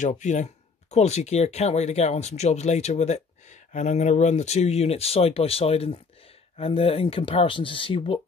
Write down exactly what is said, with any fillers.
job, you know, quality gear. Can't wait to get on some jobs later with it, and I'm going to run the two units side by side and and uh, in comparison to see what